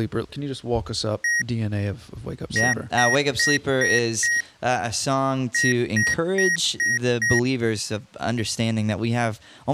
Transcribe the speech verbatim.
Sleeper. Can you just walk us up D N A of, of Wake Up Sleeper? Yeah, uh, Wake Up Sleeper is uh, a song to encourage the believers of understanding that we have